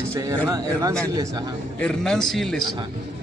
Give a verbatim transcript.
Hernán Siles, ajá. Hernán Siles. Ajá.